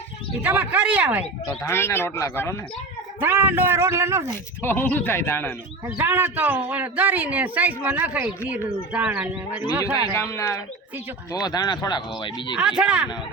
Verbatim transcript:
તમે કરી આવે તો ધાણાના રોટલા કરો ને ધાણા રોટલા ન થાય તો શું થાય ધાણાનું ધાણા તો દરીને સાઈઝમાં નખાય જીરું ધાણા ને કામ ના તો ધાણા થોડાક હોવાય બીજે